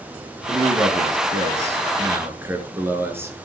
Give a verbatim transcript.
The blue bubble feels now curved below us.